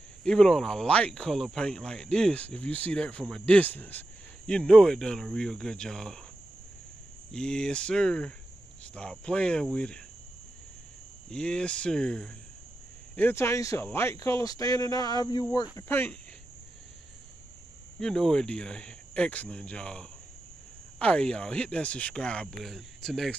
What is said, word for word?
Even on a light color paint like this, if you see that from a distance, you know it done a real good job. Yes, sir. Stop playing with it. Yes, sir. Every time you see a light color standing out after you work the paint, you know it did an excellent job. All right, y'all, hit that subscribe button. Till next time.